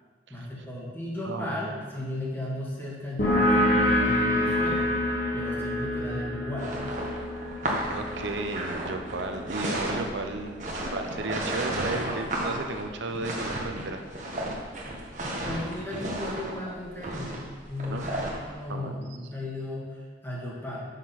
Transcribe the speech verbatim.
Más que todo. Y yo igual, si viene quedando cerca, yo prefiero quedar en Venezuela, pero siempre quedar en Uruguay. Ok, Yopal. Y Yopal, Yopal sería chévere, pero no sé, tengo mucha duda de cómo pero. Pues mira que yo Yopal nunca he ido. ¿No? No, no he ido a Yopal.